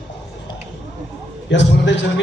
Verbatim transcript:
या स्पर्धेच्या